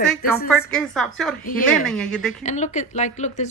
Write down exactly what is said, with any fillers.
Comfort के हिसाब से और हिले नहीं है ये देखिए। And look like look this